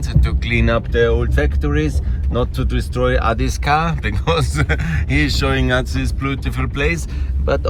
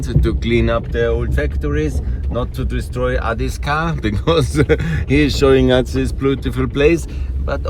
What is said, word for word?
to clean up the old factories, not to destroy Adi's car, because he is showing us this beautiful place. But